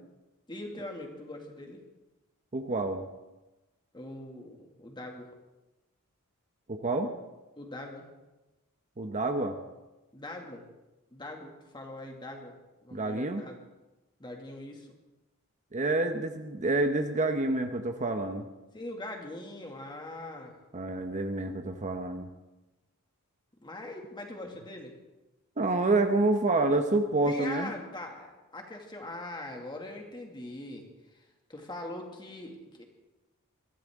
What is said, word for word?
E o teu amigo, tu gosta dele? O qual? O, o d'água. O qual? O d'água. O d'água? D'água. D'água, tu falou aí d'água. Gaguinho? Gaguinho, isso. É desse, é desse gaguinho mesmo que eu tô falando. Sim, o gaguinho, ah. É dele mesmo que eu tô falando. Mas, mas tu gosta dele? Não, é como eu falo, eu suporto, Sim, né? Ah, tá. A questão. Ah, agora eu entendi. Tu falou que, que